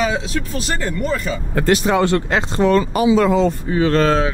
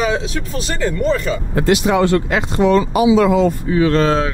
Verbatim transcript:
Uh, super veel zin in, morgen. Het is trouwens ook echt gewoon anderhalf uur uh,